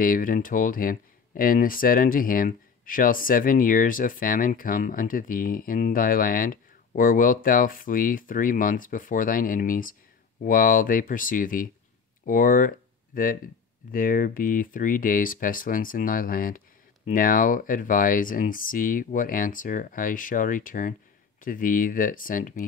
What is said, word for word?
David and told him, and said unto him, Shall seven years of famine come unto thee in thy land, or wilt thou flee three months before thine enemies, while they pursue thee? Or that there be three days' pestilence in thy land? Now advise, and see what answer I shall return to thee that sent me.